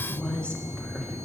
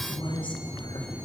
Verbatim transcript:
was